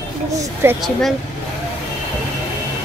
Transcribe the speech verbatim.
Stretchable.